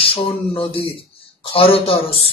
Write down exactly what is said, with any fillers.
সোন নদীর খরতর